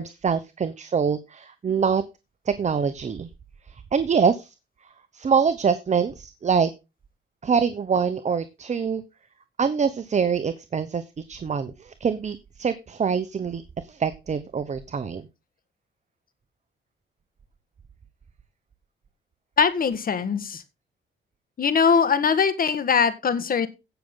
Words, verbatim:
self-control, not technology. And yes, small adjustments like cutting one or two unnecessary expenses each month can be surprisingly effective over time. That makes sense. You know, another thing that concern